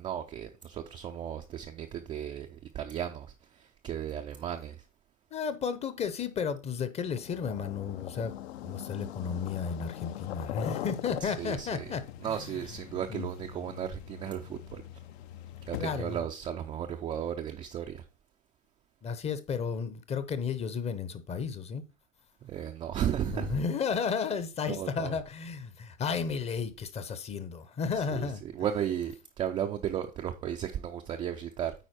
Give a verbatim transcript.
no, que nosotros somos descendientes de italianos que de alemanes. Ah, pon tú que sí, pero pues ¿de qué le sirve, mano? O sea, ¿cómo está la economía en Argentina? Sí, sí. No, sí, sin duda que lo único bueno de Argentina es el fútbol. Que ha tenido claro. a, los, a los mejores jugadores de la historia. Así es, pero creo que ni ellos viven en su país, ¿o sí? Eh, no. está, no, está. No. Ay, Milei, ¿qué estás haciendo? sí, sí. Bueno, y ya hablamos de, lo, de los países que nos gustaría visitar.